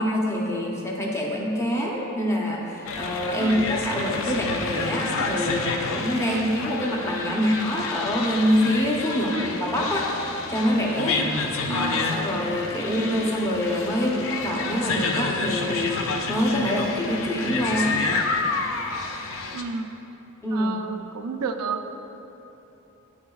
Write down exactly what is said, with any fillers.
Ra thì thì sẽ phải chạy quảng cáo nên là uh, em có thảo luận với bạn bè á, thì cũng đang có một cái mặt bằng nhỏ nhỏ ở bên phía Phú Nhuận và Bắc á, cho nó rẻ. Uh, xong rồi kiểu xong rồi mới bắt đầu nó là Bắc thì mới có thể là kiểu chuyển qua. Ừ. Ừ. Cũng được.